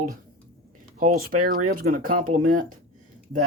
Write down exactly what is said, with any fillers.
whole spare rib's going to complement